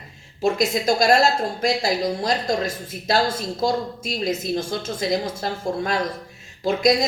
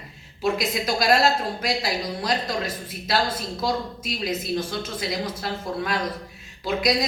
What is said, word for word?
Porque se tocará la trompeta y los muertos resucitados incorruptibles y nosotros seremos transformados. Porque es